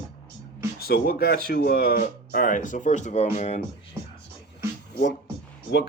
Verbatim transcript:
So what got you? Uh, all right. So first of all, man, what what